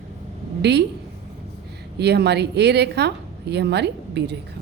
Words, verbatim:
D, ये हमारी ए रेखा, ये हमारी बी रेखा।